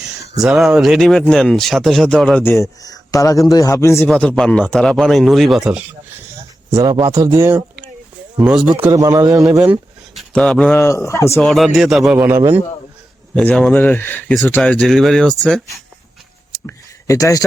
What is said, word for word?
যারা রেডিমেড নেন সাথে সাথে অর্ডার দিয়ে, তারা কিন্তু এই হাফ ইঞ্চি পাথর পান না, তারা পান এই নুড়ি পাথর। যারা পাথর দিয়ে মজবুত করে বানালে নেবেন, তা আপনারা হচ্ছে অর্ডার দিয়ে তারপর বানাবেন। এই যে আমাদের কিছু টাইলস ডেলিভারি হচ্ছে, এই টাইলস